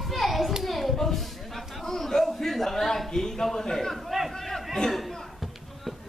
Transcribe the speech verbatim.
Eu fiz aqui, calma aí.